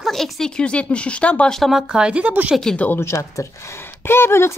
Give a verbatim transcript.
eksi iki yüz yetmiş üçten başlamak kaydıyla bu şekilde olacaktır. P bölü